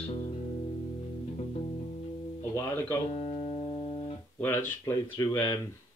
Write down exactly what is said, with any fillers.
a while ago where I just played through um,